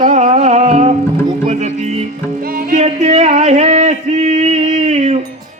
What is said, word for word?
उपजती येते आहे शिव